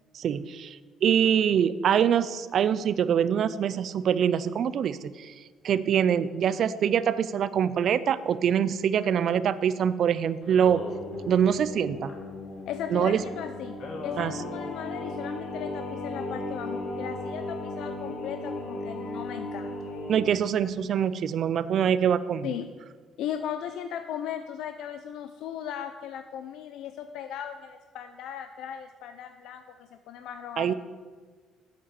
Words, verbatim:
Sí. Y hay unas, hay un sitio que vende unas mesas súper lindas, así como tú dices, que tienen ya sea silla tapizada completa o tienen silla que nada más le tapizan, por ejemplo, donde no se sienta. Exacto, No yo les... entiendo así, que Ah, sea sí. como de madera y solamente le tapice la parte de abajo, porque la silla tapizada completa como que no me encanta. No, y que eso se ensucia muchísimo, más que uno ahí que va a comer. Sí. Y que cuando te sientas a comer, tú sabes que a veces uno suda, que la comida y eso pegado en el espaldar, atrás, el espaldar blanco, que se pone marrón. Ahí